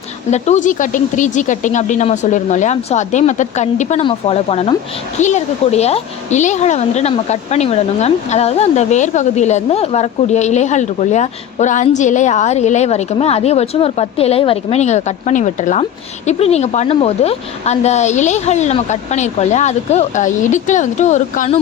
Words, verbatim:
இந்த two G cutting three G cutting அப்படின்னு நம்ம சொல்லியிருந்தோம் இல்லையா. ஸோ அதே மெத்தட் கண்டிப்பாக நம்ம ஃபாலோ பண்ணணும். கீழே இருக்கக்கூடிய இலைகளை வந்துட்டு நம்ம கட் பண்ணி விடணுங்க. அதாவது அந்த வேர் பகுதியிலேருந்து வரக்கூடிய இலைகள் இருக்கும் இல்லையா, ஒரு அஞ்சு இலை ஆறு இலை வரைக்குமே, அதிகபட்சம் ஒரு பத்து இலை வரைக்குமே நீங்கள் கட் பண்ணி விட்டுடலாம். இப்படி நீங்கள் பண்ணும்போது அந்த இலைகள் நம்ம கட் பண்ணியிருக்கோம் இல்லையா, அதுக்கு இடுக்கில் வந்துட்டு ஒரு கணு